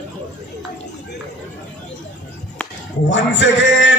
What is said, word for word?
Once again.